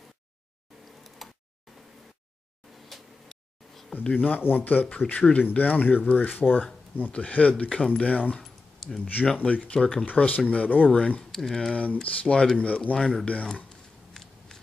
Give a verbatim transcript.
I do not want that protruding down here very far. I want the head to come down and gently start compressing that O-ring and sliding that liner down.